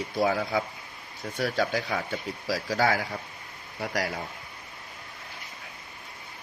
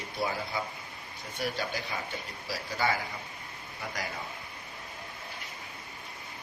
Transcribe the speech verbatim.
ปิดตัวนะครับเซนเซอร์จับได้ขาดจะปิดเปิดก็ได้นะครับแล้วแต่เรา